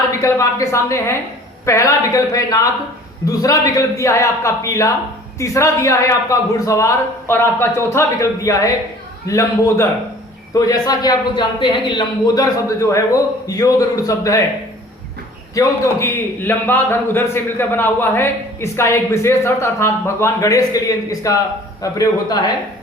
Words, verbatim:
विकल्प आपके सामने है। पहला विकल्प है नाग, दूसरा विकल्प दिया है आपका पीला, तीसरा दिया है आपका घुड़सवार और आपका चौथा विकल्प दिया है लंबोदर। तो जैसा कि आप लोग जानते हैं कि लंबोदर शब्द जो है वो योग रूढ़ शब्द है। क्यों? क्योंकि लंबा धन उधर से मिलकर बना हुआ है। इसका एक विशेष अर्थ अर्थात भगवान गणेश के लिए इसका प्रयोग होता है।